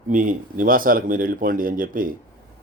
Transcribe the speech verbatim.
మీ నివాసాలకు మీరు వెళ్ళిపోండి అని చెప్పి